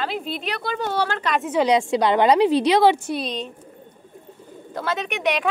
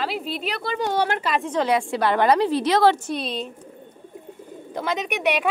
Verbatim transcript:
আমি ভিডিও করব, ও আমার কাছে চলে আসছে বারবার। আমি ভিডিও করছি, তোমাদেরকে দেখা